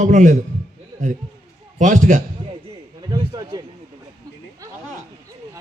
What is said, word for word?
Problem లేదు. అది ఫాస్ట్గా